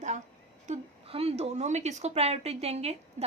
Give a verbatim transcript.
तू हम दोनों में किसको प्रायोरिटी देंगे?